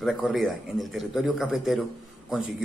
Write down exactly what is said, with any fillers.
recorrida en el territorio cafetero consiguió